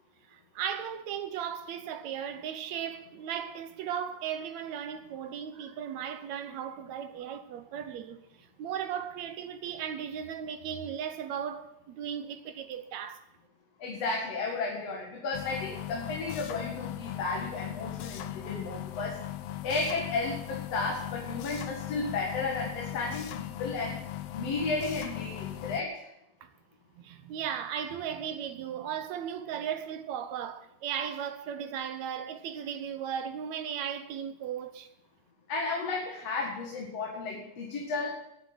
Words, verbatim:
I don't think jobs disappear, they shift. Like instead of everyone learning coding, people might learn how to guide A I properly. More about creativity and decision making, less about doing repetitive tasks. Exactly, I would agree on it because I think companies are going to be value emotional intelligence more because A I can help with tasks, but humans are still better at understanding people and mediating and leading, correct? Yeah, I do agree with you. Also, new careers will pop up: A I workflow designer, ethics reviewer, human A I team coach. And I would like to add this important like digital